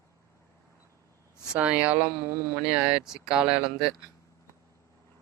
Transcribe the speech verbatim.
சாயங்காலம் மூணு மணி ஆயிடுச்சு காலையிலேருந்து.